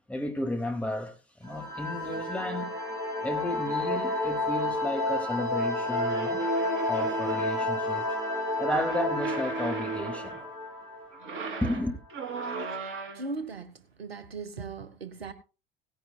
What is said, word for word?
maybe to remember. You know, in New Zealand, every meal it feels like a celebration, you know, of relationships rather than just like obligation. True that. That is uh, exact.